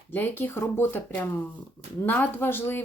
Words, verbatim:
для яких робота прям надважлива.